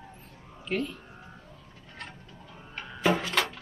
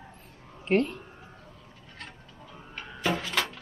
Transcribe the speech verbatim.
Okay.